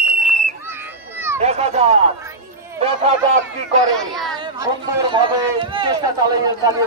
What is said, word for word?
দেখা যাক দেখা যাক কি করে সুন্দরভাবে চেষ্টা চালিয়ে চালিয়ে